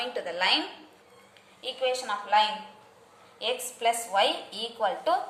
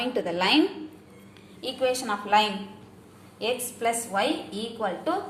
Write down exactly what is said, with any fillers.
to the line, equation of line x plus y equal to